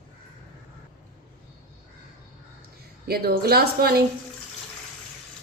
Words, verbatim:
ये दो गिलास पानी,